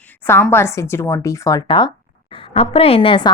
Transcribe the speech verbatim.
சாம்பார் செஞ்சுருவோம் டிஃபால்ட்டாக. அப்புறம் என்ன